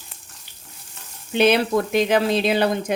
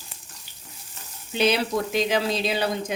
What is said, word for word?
Flame పూర్తిగా మీడియంలో ఉంచాలి.